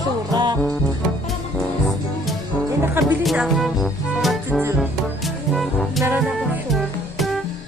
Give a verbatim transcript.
Sura. Eh, nakabili na ako. What to do? Meron akong sura.